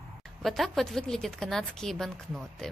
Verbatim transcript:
Вот так вот выглядят канадские банкноты.